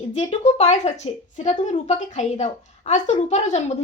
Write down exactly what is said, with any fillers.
যেটুকু পায়েস আছে সেটা তুমি রূপাকে খাইয়ে দাও। আজ তো রূপারও জন্মদিন।